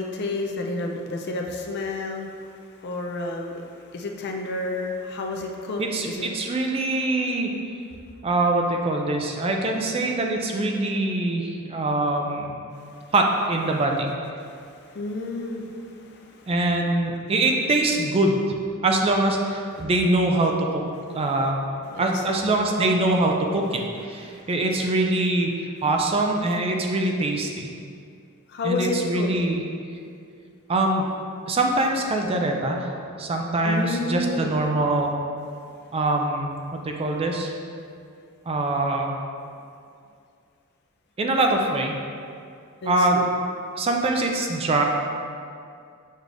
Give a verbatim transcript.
taste, does it have, does it have smell, or uh, is it tender? How was it cooked? It's Is it it's really uh, what they call this. I can say that it's really um, hot in the body, mm, and it, it tastes good as long as they know how to cook. Uh, as as long as they know how to cook it, I- it's really awesome and it's really tasty, how and was it's it cooked? really um sometimes caldereta, sometimes just the Mm, normal um what they call this uh in a lot of way. I see. Um sometimes it's dry,